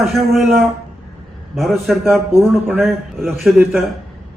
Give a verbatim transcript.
अशा वेळेला भारत सरकार पूर्णपणे लक्ष देत आहे।